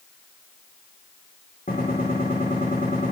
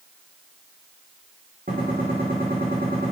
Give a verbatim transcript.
(no speech)